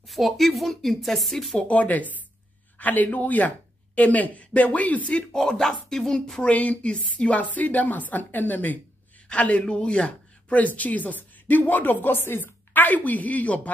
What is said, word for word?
for even intercede for others. Hallelujah. Amen. But when you see others even praying, is you are seeing them as an enemy. Hallelujah. Praise Jesus. The word of God says, I will heal your battle.